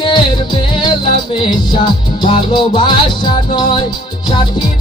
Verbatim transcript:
মেলামেশা ভালোবাসা নয় সাথী